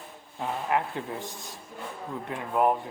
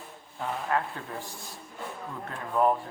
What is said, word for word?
uh, activists who have been involved in